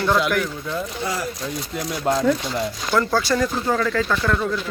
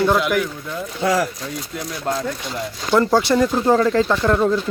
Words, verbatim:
काही इसलिए मैं बाहर निकल आया. पण पक्ष नेतृत्वाकडे काही तक्रार वगैरे